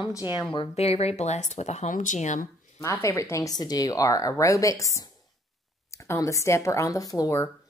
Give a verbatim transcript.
home gym. We're very, very blessed with a home gym. My favorite things to do are aerobics on the step or on the floor.